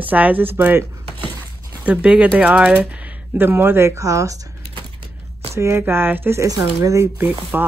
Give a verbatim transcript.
sizes, but the bigger they are, the more they cost. So yeah guys, this is a really big box.